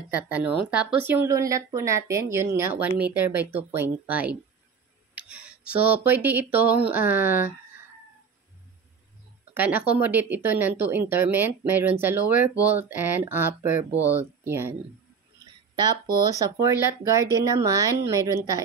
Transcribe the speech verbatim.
Tatanong. Tapos yung lunlat po natin, yun nga, one meter by two point five. So, pwede itong, uh, can accommodate ito ng two interment. Mayroon sa lower bolt and upper bolt. Yan. Tapos, sa four lot garden naman, mayroon tayo